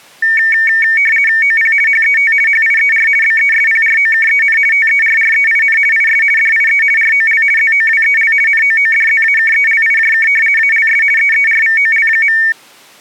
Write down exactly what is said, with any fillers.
(no speech)